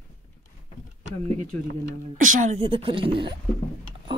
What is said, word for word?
हमने के चोरी करना इशारा दे तो कर